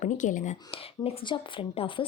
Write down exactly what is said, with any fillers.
பண்ணி கேளுங்க. Next job front office